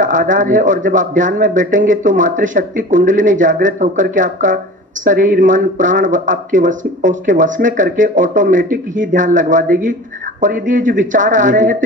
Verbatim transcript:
आधार है, और जब आप ध्यान में बैठेंगे तो मातृशक्ति कुंडलिनी जागृत होकर के आपका शरीर, मन, प्राण आपके वश उसके वश में करके ऑटोमेटिक ही ध्यान लगवा देगी। और यदि ये जो विचार आ रहे हैं